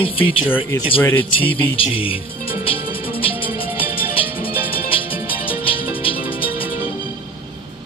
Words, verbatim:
Feature is rated T V G.